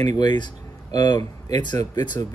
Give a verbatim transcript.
Anyways, um, it's a it's a